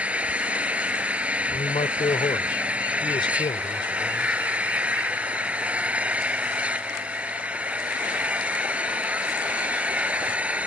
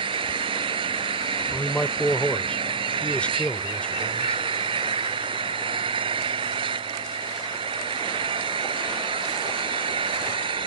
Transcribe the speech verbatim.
Only my poor horse. He was killed yesterday.